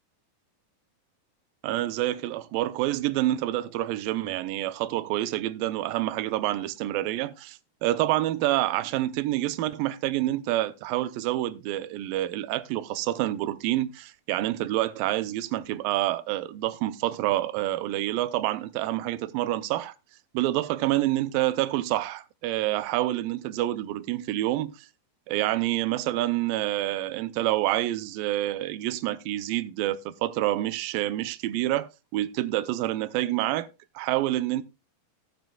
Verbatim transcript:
أنا ازيك الأخبار كويس جدا إن أنت بدأت تروح الجيم، يعني خطوة كويسة جدا، وأهم حاجة طبعا الاستمرارية. آه، طبعا أنت عشان تبني جسمك محتاج إن أنت تحاول تزود ال- الأكل وخاصة البروتين. يعني أنت دلوقتي عايز جسمك يبقى آه، ضخم في فترة آه، قليلة. طبعا أنت أهم حاجة تتمرن صح، بالإضافة كمان إن أنت تاكل صح. آه، حاول إن أنت تزود البروتين في اليوم. يعني مثلا آه، انت لو عايز آه، جسمك يزيد في فترة مش مش كبيرة وتبدأ تظهر النتائج معاك، حاول ان انت